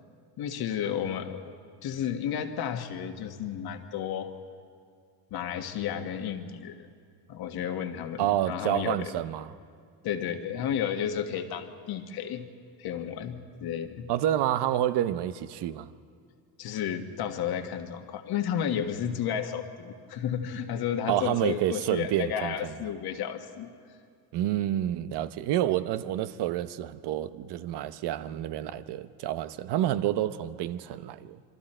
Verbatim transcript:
因为其实我们就是应该大学就是蛮多马来西亚跟印尼的人，我就会问他们哦，交换生吗？对对对，他们有的就是说可以当地陪陪我们玩之类的。哦，真的吗？他们会跟你们一起去吗？就是到时候再看状况，因为他们也不是住在首都，他说他坐车过去大概四五个小时。嗯，了解。因为我那我那时候认识很多就是马来西亚他们那边来的交换生，他们很多都从槟城来的。